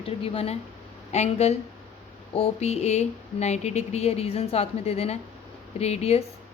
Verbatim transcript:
given है, angle O P A ninety degree है, reason साथ में दे देना है, रेडियस